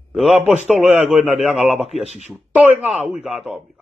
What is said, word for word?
Pela apostolo ya go na de anga lava ki asisu. Toi nga ui ka to.